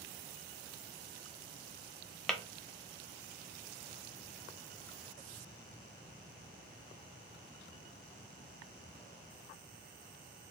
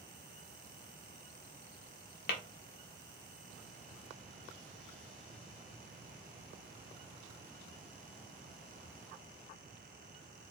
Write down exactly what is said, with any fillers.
(no speech)